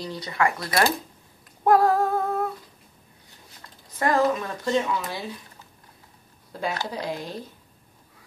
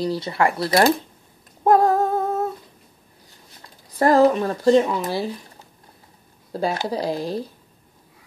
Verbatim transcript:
You need your hot glue gun. Voila! So I'm going to put it on the back of the A.